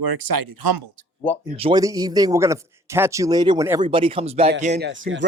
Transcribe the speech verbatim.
we're excited, humbled. Well, enjoy the evening. We're going to catch you later when everybody comes back yes, in. Yes, Congrats. Yes.